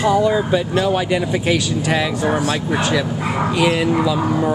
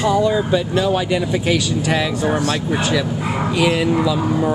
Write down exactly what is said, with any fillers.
collar, but no identification tags or a microchip in La